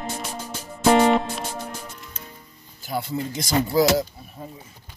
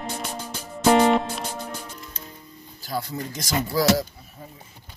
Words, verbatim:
Time for me to get some grub. I'm hungry.